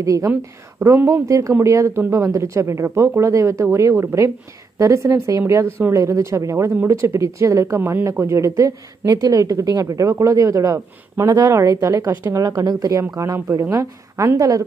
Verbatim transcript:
ஐதீகம். ரொம்பவும் தீர்க்க முடியாத துன்பம் வந்துடுச்சு அப்படின்றப்போ குலதெய்வத்தை ஒரே ஒரு முறை தரிசனம் செய்ய முடியாத சூழ்நிலை இருந்துச்சு அப்படின்னா கூட முடிச்சு பிரித்து அதில் இருக்க மண்ணை கொஞ்சம் எடுத்து நெத்தியில் இட்டுக்கிட்டீங்க அப்படின்றப்ப குலதெய்வத்தோட மனதார அழைத்தாலே கஷ்டங்கள்லாம் கண்ணுக்கு தெரியாமல் காணாமல் போயிடுங்க. அந்த அளவுக்கு